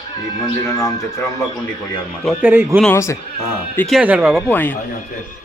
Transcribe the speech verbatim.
એ મંદિરનું નામ છે ત્રંબકુંડી ખોડિયાર માતા. તો અત્યારે એ ગુનો હશે. હા, એ ક્યાં ઝાડવા બાપુ અહીંયા? અહીંયા છે